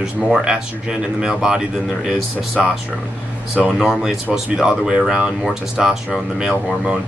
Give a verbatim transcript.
There's more estrogen in the male body than there is testosterone. So normally it's supposed to be the other way around, more testosterone, the male hormone,